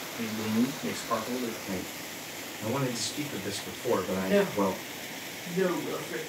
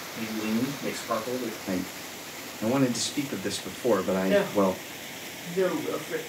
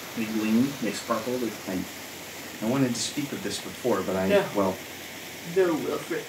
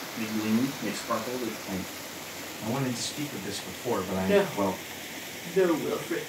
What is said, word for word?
They gleam, they sparkle. They... I, I wanted to speak of this before, but I, yeah. well... No, Wilfred.